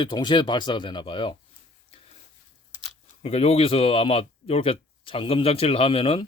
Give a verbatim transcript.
동시에 발사가 되나 봐요. 그러니까 여기서 아마 이렇게 잠금 장치를 하면은